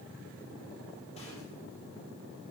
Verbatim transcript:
(no speech)